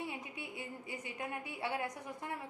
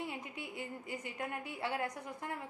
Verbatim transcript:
entity is eternally, अगर ऐसा सोचता ना मैं